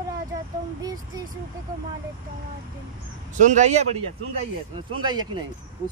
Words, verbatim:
आ जाता हूँ, बीस तीस रुपए कमा लेता हूँ आज दिन। सुन रही है बढ़िया, सुन रही है सुन रही है कि नहीं?